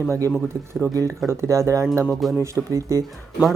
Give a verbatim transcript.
ನಿಮಗೆ ಮಗು ತೆಗೆದಿರೋ ಗಿಲ್ಟ್ ಕಾಡುತ್ತಿದೆ, ಆದರೆ ಅಣ್ಣ ಮಗುವನ್ನು ಇಷ್ಟು ಪ್ರೀತಿ